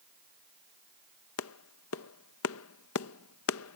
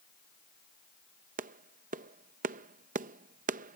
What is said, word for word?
(no speech)